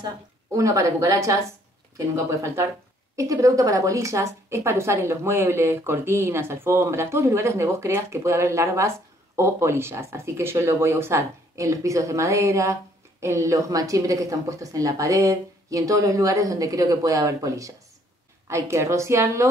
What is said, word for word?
Uno para cucarachas, que nunca puede faltar. Este producto para polillas es para usar en los muebles, cortinas, alfombras, todos los lugares donde vos creas que puede haber larvas o polillas. Así que yo lo voy a usar en los pisos de madera, en los machimbres que están puestos en la pared y en todos los lugares donde creo que puede haber polillas. Hay que rociarlo